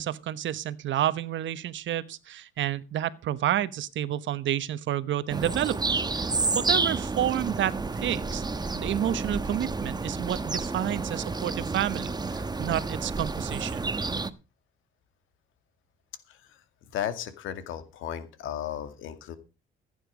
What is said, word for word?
of consistent loving relationships, and that provides a stable foundation for growth and development. Whatever form that takes, the emotional commitment is what defines a supportive family, not its composition. That's a critical point of inclusivity